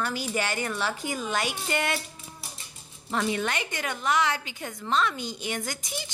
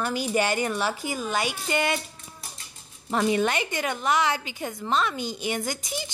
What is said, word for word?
Mommy, Daddy, and Lucky liked it. Mommy liked it a lot because Mommy is a teacher.